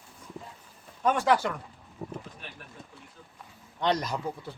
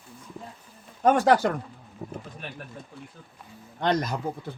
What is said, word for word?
Amos daksron. Alhabo ko to.